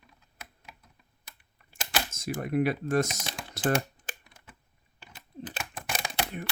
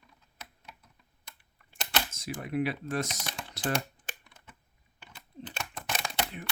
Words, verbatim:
Let's see if I can get this to do